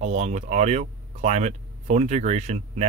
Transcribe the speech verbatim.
along with audio, climate, phone integration,